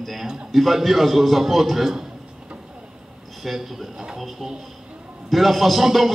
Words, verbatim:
Il va dire aux apôtres, de la façon dont vous